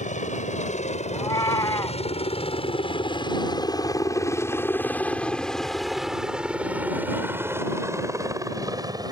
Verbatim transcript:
(no speech)